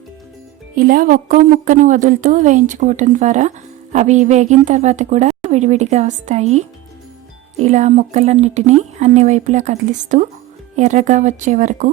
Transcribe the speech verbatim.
ఇలా ఒక్కో ముక్కను వదులుతూ వేయించుకోవటం ద్వారా అవి వేగిన తర్వాత కూడా విడివిడిగా వస్తాయి. ఇలా ముక్కలన్నిటినీ అన్ని వైపులా కదిలిస్తూ ఎర్రగా వచ్చే వరకు